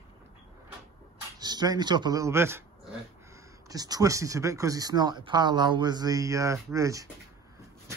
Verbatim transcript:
Straighten it up a little bit. Okay. Just twist it a bit because it's not parallel with the uh, ridge.